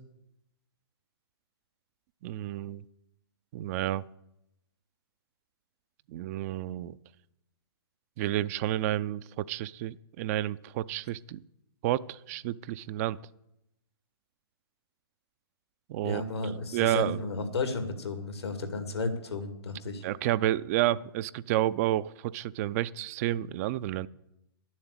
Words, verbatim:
Mhm. Na ja. Mm, Wir leben schon in einem fortschrittlich, in einem fortschritt, fortschrittlichen Land. Ja, Und aber es ist ja ja, nur auf Deutschland bezogen, ist ja auf der ganzen Welt bezogen, dachte ich. okay, aber ja, es gibt ja auch, auch Fortschritte im Rechtssystem in anderen Ländern.